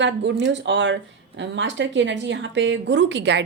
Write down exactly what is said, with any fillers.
बात good news और master की एनर्जी यहाँ पे गुरु की गाइड